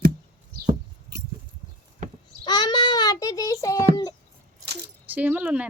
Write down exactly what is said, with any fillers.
చీమలు ఉన్నాయి